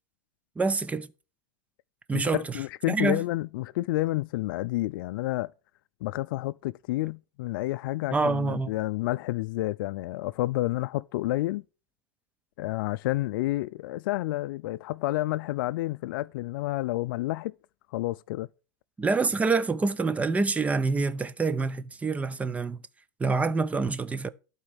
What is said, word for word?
بس كده، مش انت عارف اكتر. في مشكلتي حاجه. دايما مشكلتي دايما في المقادير، يعني انا بخاف احط كتير من اي حاجه، اه اه عشان آه. يعني الملح بالذات يعني افضل ان انا احطه قليل. آه، عشان ايه؟ سهله يبقى يتحط عليها ملح بعدين في الاكل، انما لو ملحت خلاص كده. لا بس خلي بالك في الكفته ما تقللش، يعني هي بتحتاج ملح كتير لحسن لو عدمه بتبقى مش لطيفه.